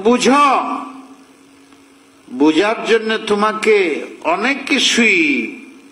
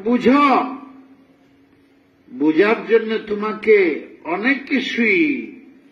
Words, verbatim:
বুঝো, বুঝার জন্য তোমাকে অনেক কিছুই